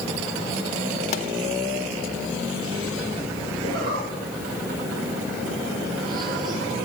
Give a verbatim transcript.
(no speech)